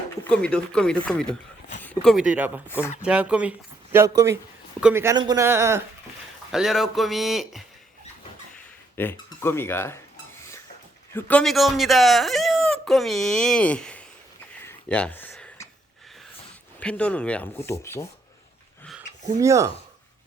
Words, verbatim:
후꺼미도 후꺼미도 후꺼미도 후꺼미도 이리 와봐. 후꺼미. 자 후꺼미 자 후꺼미 후꺼미 가는구나. 달려라 후꺼미. 예, 후꺼미가 후꺼미가 옵니다. 아유 후꺼미. 야 팬더는 왜 아무것도 없어? 호미야